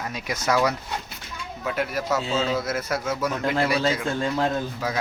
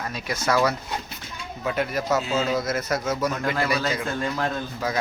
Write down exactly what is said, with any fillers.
आणि के सावंत बटाट्याचे पापड वगैरे सगळं बनवून भेटेल यांच्याकडे बघा.